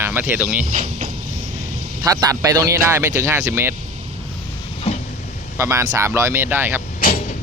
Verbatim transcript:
มาเทตรงนี้ถ้าตัดไปตรงนี้ได้ไม่ถึงห้าสิบเมตรประมาณสามร้อยเมตรได้ครับ